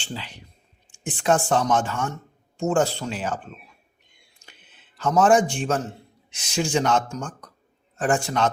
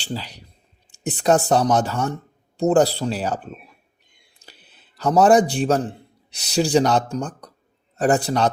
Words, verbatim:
प्रश्न है, इसका समाधान पूरा सुने आप लोग। हमारा जीवन सृजनात्मक, रचनात्मक